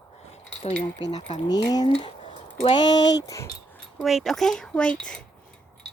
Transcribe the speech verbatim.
Ito yung pinaka-main. Wait! Wait, okay? Wait.